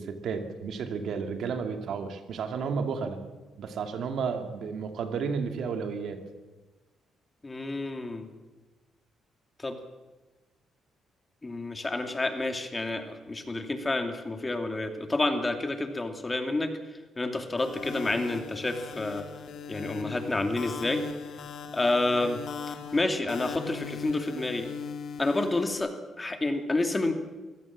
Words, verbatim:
الستات مش الرجاله. الرجاله ما بيدفعوش مش عشان هم بخلة، بس عشان هم مقدرين ان في اولويات. امم طب مش انا مش عا... ماشي يعني مش مدركين فعلا ان في فيها اولويات. طبعا ده كده كده دي عنصريه منك ان انت افترضت كده، مع ان انت شايف آه، يعني امهاتنا عاملين ازاي. آه ماشي، انا هحط الفكرتين دول في دماغي. انا برضو لسه ح- يعني انا لسه من